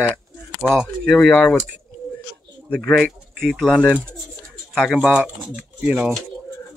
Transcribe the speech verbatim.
Well, here we are with the great Keith London talking about, you know,